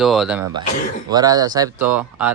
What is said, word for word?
જો તમે ભાઈ વરાજા સાહેબ તો આ